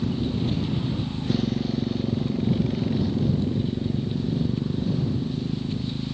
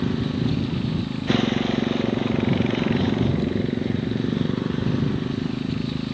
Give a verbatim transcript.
(no speech)